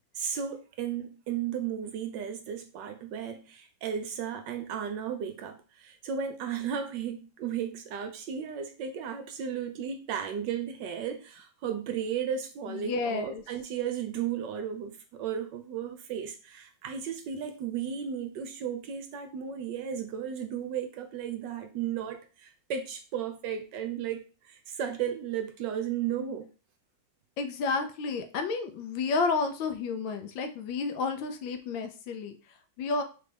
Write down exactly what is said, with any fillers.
So in in the movie, there's this part where Elsa and Anna wake up. So when Anna wake, wakes up, she has like absolutely tangled hair. Her braid is falling off, and Yes. she has drool all over all over her face. I just feel like we need to showcase that more. Yes, girls do wake up like that, not pitch perfect and like subtle lip gloss. No. Exactly. I mean, we are also humans. Like, we also sleep messily. We all